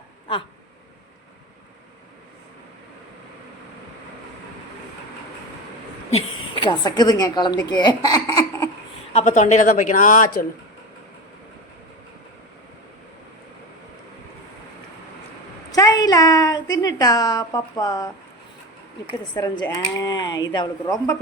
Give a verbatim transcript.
ആ கசக்குதுங்க குழந்தைக்கு. அப்போ தொண்டையில் தான் வைக்கணும். ஆ சொல்லு. சைலா தின்னுட்டா பாப்பா. இப்போ சிரஞ்சு. இது அவளுக்கு ரொம்ப